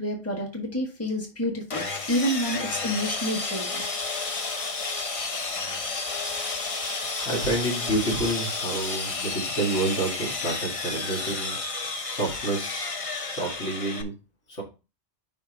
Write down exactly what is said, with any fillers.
where productivity feels beautiful even when it's emotionally draining. I find it beautiful how the digital world also started celebrating softness, soft living, soft